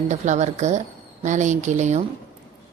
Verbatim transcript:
ரெண்டு ஃப்ளவருக்கு மேலேயும் கீழேயும்